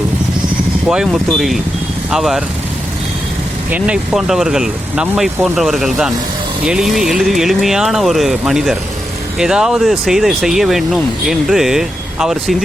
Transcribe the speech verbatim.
கோயம்புத்தூரில் அவர் என்னை போன்றவர்கள் நம்மை போன்றவர்கள் தான் எளிமை எளிது எளிமையான ஒரு மனிதர். ஏதாவது செய்த செய்ய வேண்டும் என்று அவர் சிந்தி